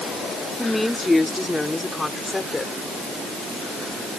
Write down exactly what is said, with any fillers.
The means used is known as a contraceptive.